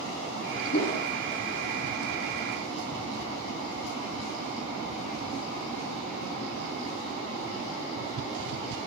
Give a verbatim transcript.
(no speech)